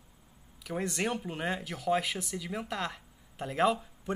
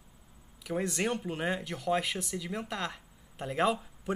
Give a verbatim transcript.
que é um exemplo, né, de rocha sedimentar, tá legal? Por